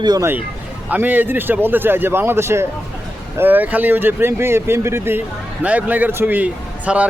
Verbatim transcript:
নাই। আমি এই জিনিসটা বলতে চাই যে বাংলাদেশে খালি ওই যে প্রেম প্রেম প্রীতি নায়ক নায়কের ছবি ছাড়া